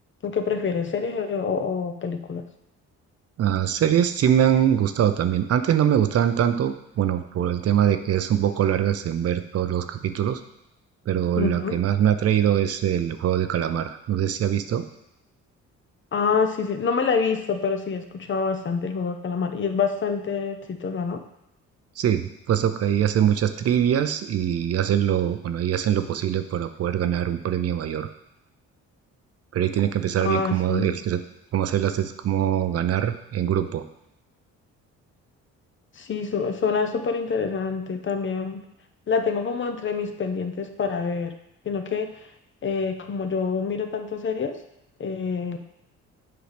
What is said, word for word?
¿Tú qué prefieres, series o, o películas? Ah, series sí me han gustado también. Antes no me gustaban tanto, bueno, por el tema de que es un poco largas en ver todos los capítulos, pero la que Ujú. más me ha traído es el juego de calamar. No sé si ha visto. Ah, sí, sí. No me la he visto, pero sí he escuchado bastante el juego de calamar. Y es bastante exitosa, ¿no? Sí, puesto que ahí hacen muchas trivias y hacen lo, bueno, ahí hacen lo posible para poder ganar un premio mayor. Pero ahí tiene que empezar bien Ah, cómo, sí. cómo hacerlas, cómo ganar en grupo. Sí, su- suena súper interesante también. La tengo como entre mis pendientes para ver. Sino que eh, como yo miro tantas series, eh,